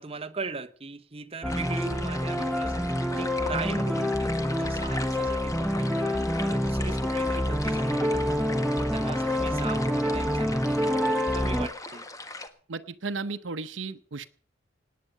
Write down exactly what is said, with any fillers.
तुम्हाला कळलं, की ही तर वेगळी माझ्या ती नाही म्हणून समोरचा जरी बघायला किंवा दुसरी स्टोरी काही छोटी जरी वाटली, तेव्हा असं थोडासा त्यांच्यामध्ये कमी वाटतो. मग तिथं ना मी थोडीशी